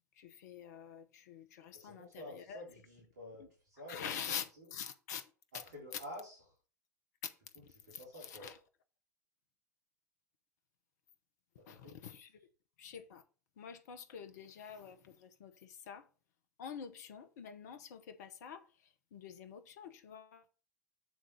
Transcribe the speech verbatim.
Tu fais, euh, tu, tu restes en intérieur. Ça, tu, dis pas, tu fais ça, et après le as, du coup, tu fais pas ça, quoi. Je, je sais pas. Moi, je pense que déjà, ouais, faudrait se noter ça en option. Maintenant, si on fait pas ça, une deuxième option, tu vois.